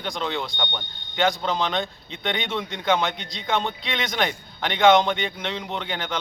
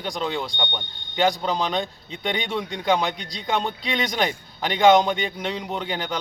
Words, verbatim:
कचरा व्यवस्थापन, त्याचप्रमाणे इतरही दोन तीन कामं की जी कामं केलीच नाहीत आणि गावामध्ये एक नवीन बोर घेण्यात आला